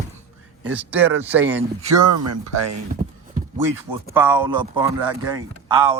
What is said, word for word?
instead of saying German pain, which would fall up under, again, our